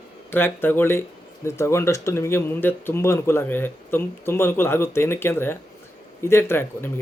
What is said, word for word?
Track ತಗೊಳ್ಳಿ. ನೀವು ತಗೊಂಡಷ್ಟು ನಿಮಗೆ ಮುಂದೆ ತುಂಬ ಅನುಕೂಲ ಆಗ ತುಂಬ ತುಂಬ ಅನುಕೂಲ ಆಗುತ್ತೆ. ಏನಕ್ಕೆ ಅಂದರೆ ಇದೇ ಟ್ರ್ಯಾಕು ನಿಮಗೆ